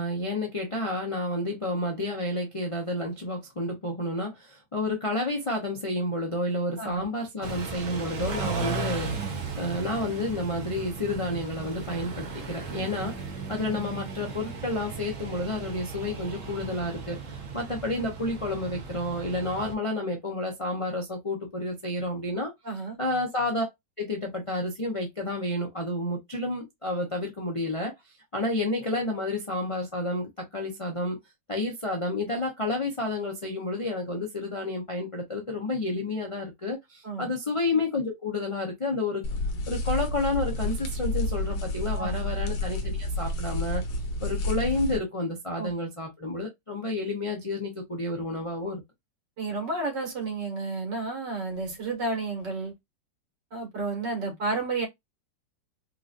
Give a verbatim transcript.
அ ஏன்னு கேட்டா, நான் வந்து இப்போ மதிய வேலைக்கு ஏதாவது லஞ்ச் பாக்ஸ் கொண்டு போகணும்னா, ஒரு கலவை சாதம் செய்யும் பொழுதோ, இல்ல ஒரு ஆ. சாம்பார் சாதம் செய்யும் பொழுதோ, நான் வந்து அ நான் வந்து இந்த மாதிரி சிறுதானியங்கள வந்து பயன்படுத்திக்கிறேன். ஏன்னா, அதில நம்ம மற்ற பொருட்கள்லாம் சேர்த்தும் பொழுது, அதோடைய சுவை கொஞ்சம் கூடுதலா இருக்கு. மத்தபடி இந்த புளி குழம்பு வைக்கிறோம், இல்ல நார்மலா நம்ம எப்பவும் போல சாம்பார், ரசம், கூட்டு பொரியல் செய்றோம் அப்டின்னா, ஆஹா. அ சாதா தீட்டப்பட்ட அரிசியும் வைக்க தான் வேணும். அது முற்றிலும் அவ தவிர்க்க முடியல. ஆனா, என்னைக்கெல்லாம் இந்த மாதிரி சாம்பார் சாதம், தக்காளி சாதம், தயிர் சாதம் இதெல்லாம் கலவை சாதங்கள் செய்யும் பொழுது எனக்கு வந்து சிறுதானியம் பயன்படுத்துறது ரொம்ப எளிமையா தான் இருக்கு. ஆ. அது சுவையுமே கொஞ்சம் கூடுதலா இருக்கு. அந்த ஒரு ஒரு கொழ கொழன்னு ஒரு கன்சிஸ்டன்சின்னு சொல்றோம் பார்த்தீங்களா? வர வரன்னு தனித்தனியா சாப்பிடாம, ஒரு குழைந்து இருக்கும் அந்த ஓ! சாதங்கள் சாப்பிடும்பொழுது. ரொம்ப எளிமையா ஜீரணிக்கக்கூடிய ஒரு உணவாவும் இருக்கு. நீங்க ரொம்ப அழகா சொன்னீங்கங்க. ஏன்னா, இந்த சிறுதானியங்கள், அப்புறம் வந்து அந்த பாரம்பரிய